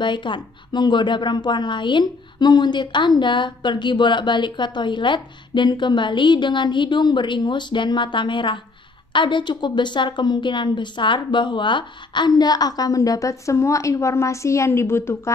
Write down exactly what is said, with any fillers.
kebaikan, menggoda perempuan lain, menguntit Anda, pergi bolak-balik ke toilet, dan kembali dengan hidung beringus dan mata merah. Ada cukup besar kemungkinan besar bahwa Anda akan mendapat semua informasi yang dibutuhkan